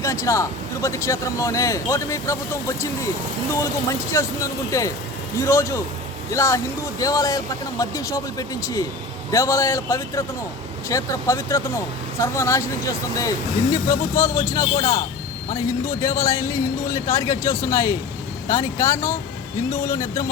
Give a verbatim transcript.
తిరుపతి క్షేత్రంలోనే కూటమి ప్రభుత్వం వచ్చింది, హిందువులకు మంచి చేస్తుంది అనుకుంటే ఈరోజు ఇలా హిందూ దేవాలయాల పక్కన మద్యం షాపులు పెట్టించి దేవాలయాల పవిత్రతను, క్షేత్ర పవిత్రతను సర్వనాశనం చేస్తుంది. ఎన్ని ప్రభుత్వాలు వచ్చినా కూడా మన హిందూ దేవాలయాల్ని, హిందువుల్ని టార్గెట్ చేస్తున్నాయి. దానికి కారణం హిందువులు నిద్ర